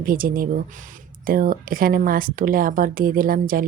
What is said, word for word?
ভেজে নেব। তো এখানে মাছ তুলে আবার দিয়ে দিলাম জালি